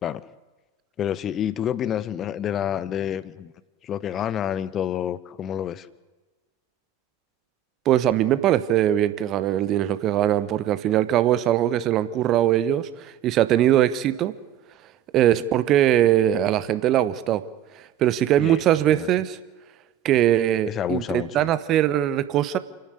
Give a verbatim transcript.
claro. Pero sí, ¿y tú qué opinas de la, de lo que ganan y todo? ¿Cómo lo ves? Pues a mí me parece bien que ganen el dinero que ganan, porque al fin y al cabo es algo que se lo han currado ellos y si ha tenido éxito es porque a la gente le ha gustado. Pero sí que hay Sí, muchas es así. veces Que que se abusa mucho. intentan hacer cosas